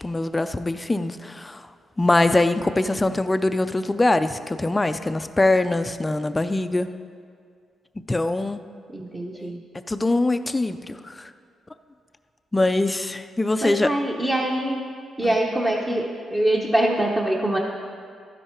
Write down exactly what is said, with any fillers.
Tipo, meus braços são bem finos. Mas aí, em compensação, eu tenho gordura em outros lugares, que eu tenho mais, que é nas pernas, na, na barriga. Então, Entendi. é tudo um equilíbrio. Mas, e você Mas já... aí, e aí, e aí como é que. Eu ia te perguntar também como é.